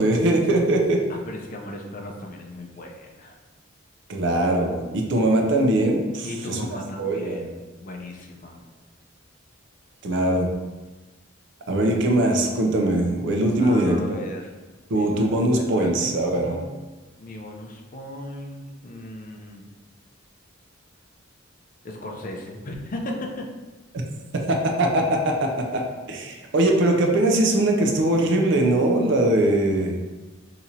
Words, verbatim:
Ah, pero es que Amores Perros también es muy buena. Claro. Y tu mamá también. Y Pf, tu es una mamá joya. también, buenísima. Claro. A ver, ¿y qué más? Cuéntame. El último A directo. ver, Tu, el tu bonus último points. A ver. directo, mi bonus point, mm, Scorsese. Oye, pero que apenas es una que estuvo horrible, ¿no? La de.